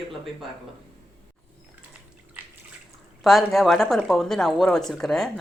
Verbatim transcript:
போய் பார்க்கலாம். பாருங்கள், வடைப்பருப்பை வந்து நான் ஊற வச்சுருக்கிறேன்.